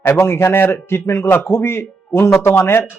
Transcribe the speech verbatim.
এবং এখানের ট্রিটমেন্টগুলো খুবই উন্নত মানের।